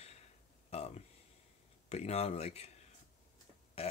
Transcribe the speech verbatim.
Um, but you know, I'm like, I,